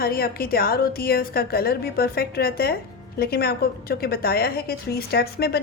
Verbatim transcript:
सारी आपकी तैयार होती है, उसका कलर भी परफेक्ट रहता है। लेकिन मैं आपको जो कि बताया है कि थ्री स्टेप्स में